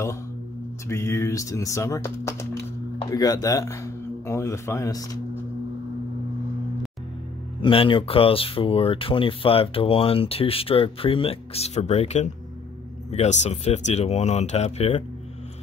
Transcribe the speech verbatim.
to be used in the summer. We got that, only the finest. Manual calls for twenty-five to one two-stroke premix for break-in. We got some fifty to one on tap here.